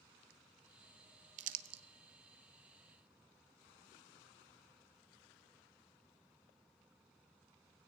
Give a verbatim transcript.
(no speech)